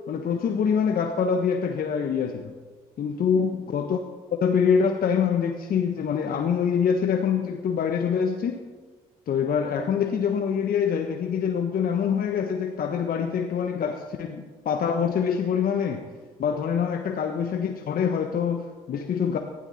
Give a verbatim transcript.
মানে প্রচুর পরিমাণে গাছপালা দিয়ে একটা ঘেরা এরিয়া ছিল। কিন্তু গত কত পিরিয়ড অফ টাইম আমি দেখছি যে মানে আমি ওই এরিয়া ছেড়ে এখন একটু বাইরে চলে এসেছি, তো এবার এখন দেখি যখন ওই এরিয়ায় যাই দেখি কি যে লোকজন এমন হয়ে গেছে যে তাদের বাড়িতে একটুখানি গাছের পাতা পড়ছে বেশি পরিমাণে, বা ধরে নাও একটা কালবৈশাখী ঝড়ে হয়তো বেশ কিছু গাছ